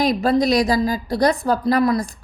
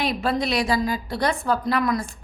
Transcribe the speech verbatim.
ఇబ్బంది లేదన్నట్టుగా స్వప్న మనసు